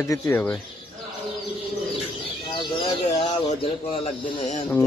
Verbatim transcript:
দিতে হবে।